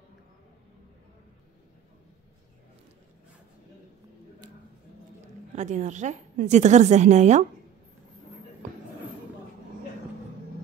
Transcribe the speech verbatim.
غادي نرجع نزيد غرزه هنايا